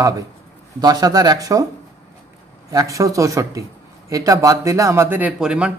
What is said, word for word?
হবে দশ হাজার একশো একশো চৌষট্টি, এটা বাদ দিলে আমাদের এর পরিমাণ